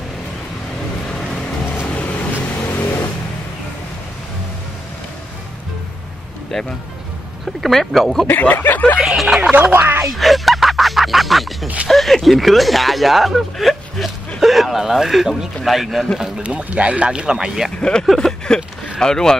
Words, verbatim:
Đẹp không? Cái mép gậu khúc quá. Gậu hoài. Nhìn khứa nhà dở. Tao là lớn, chủ nhất trong đây nên thằng đừng có mất dạy, tao nhất là mày á. Ờ đúng rồi,